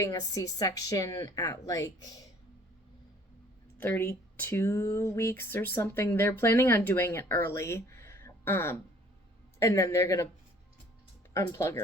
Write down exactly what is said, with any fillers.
a C-section at like thirty-two weeks or something. They're planning on doing it early. Um, and then they're going to unplug her.